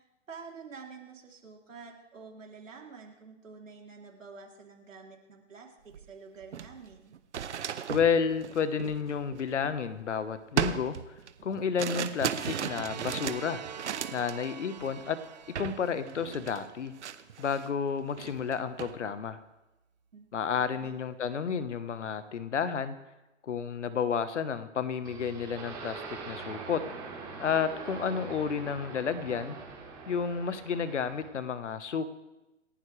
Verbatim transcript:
Paano namin masusukat o malalaman kung tunay na nabawasan ang gamit ng plastic sa lugar namin? Well, pwede ninyong bilangin bawat linggo kung ilan yung plastic na basura na naiipon at ikumpara ito sa dati bago magsimula ang programa. Maaari ninyong tanungin yung mga tindahan kung nabawasan ang pamimigay nila ng plastic na supot at kung anong uri ng lalagyan yung mas ginagamit ng mga soup.